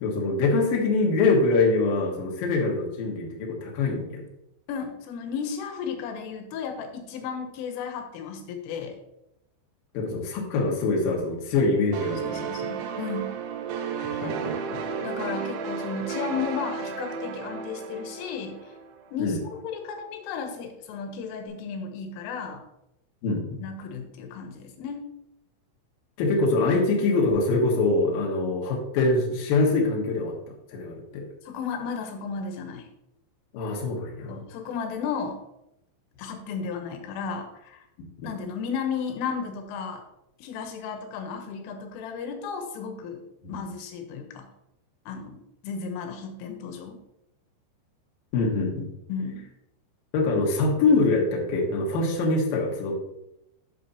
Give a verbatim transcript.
でもその出稼ぎに出るぐらいには、そのセネガルの賃金って結構高いんや。うん、その西アフリカで言うと、やっぱ一番経済発展はしてて、なんかそのサッカーがすごいさ、その強いイメージがさ、そうそうそう。うん。だから結構その治安もまあ比較的安定してるし、西アフリカで見たらせその経済的にもいいから、うん。な、来るっていう感じですね。で、結構その アイティー 企業とかそれこそ、あの、発展しやすい環境ではあった、セネガルって。そこま、まだそこまでじゃない。ああ、そうなんや。そうそこまでの発展ではないから、なんていうの、南、南部とか東側とかのアフリカと比べると、すごく貧しいというか、あの、全然まだ発展途上。うんうん。うん。なんかあの、サプールやったっけあの、ファッショニスタが集っ